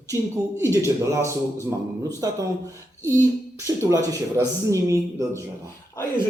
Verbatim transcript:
odcinku idziecie do lasu z mamą lub z tatą i przytulacie się wraz z nimi do drzewa. A jeżeli